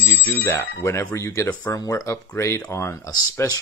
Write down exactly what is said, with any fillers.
you do that whenever you get a firmware upgrade on especially